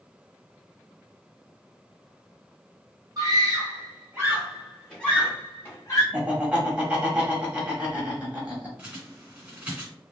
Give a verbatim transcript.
(no speech)